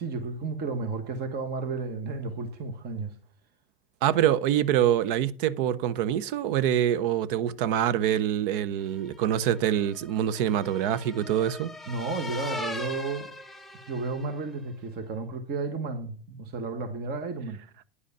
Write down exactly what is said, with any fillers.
Sí, yo creo que como que lo mejor que ha sacado Marvel en, en los últimos años. Ah, pero oye, pero ¿la viste por compromiso o eres, o te gusta Marvel, el, conoces del mundo cinematográfico y todo eso? No, yo la verdad, yo, yo veo Marvel desde que sacaron, creo que Iron Man, o sea, la, la primera Iron Man.